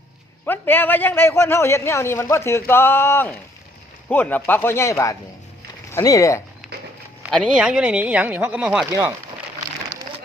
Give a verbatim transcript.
มันแปลว่ายังไงคนเฮาเฮ็ดแนวนี้มันบ่ถูกต้องพูดน่ะปลาคอใหญ่บาดนี่อันนี้เด้อันนี้อีหยังอยู่ในนี้อีหยังนี่เฮาก็มาฮอดพี่น้อง